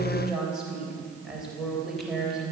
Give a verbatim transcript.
greater John speak, as worldly cares and